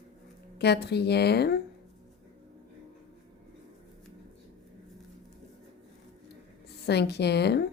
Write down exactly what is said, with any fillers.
quatrième, cinquième,